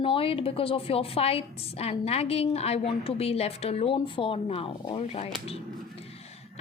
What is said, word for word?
Annoyed because of your fights and nagging. I want to be left alone for now. All right.